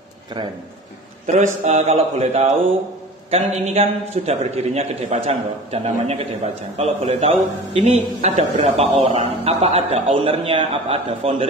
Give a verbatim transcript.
Keren. Terus uh, kalau boleh tahu, kan ini kan sudah berdirinya Gede Pajang loh, dan namanya Gede Pajang. Kalau boleh tahu, ini ada berapa orang? Apa ada ownernya? Apa ada founder?